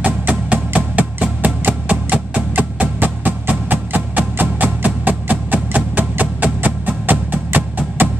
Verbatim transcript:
(no speech)